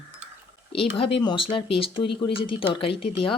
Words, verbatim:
এইভাবে মশলার পেস্ট তৈরি করে যদি তরকারিতে দেওয়া